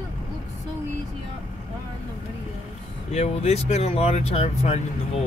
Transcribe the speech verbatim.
It looks so easy on the videos. Yeah, well, they spend a lot of time finding the hole.